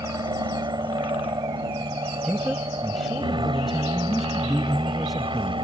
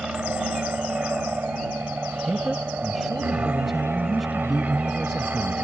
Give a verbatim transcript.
Later, he showed the British how he used to beat members of the